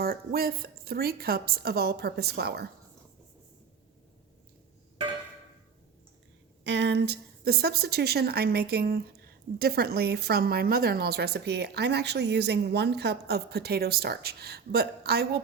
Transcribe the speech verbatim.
Start with three cups of all-purpose flour. And the substitution I'm making differently from my mother-in-law's recipe, I'm actually using one cup of potato starch, but I will